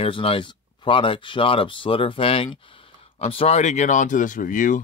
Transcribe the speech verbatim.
Here's a nice product shot of Slitterfang. I'm sorry to get onto this review.